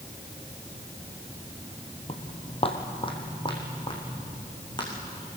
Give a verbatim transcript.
(no speech)